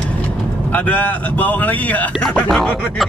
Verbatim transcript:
Ada bawang lagi nggak?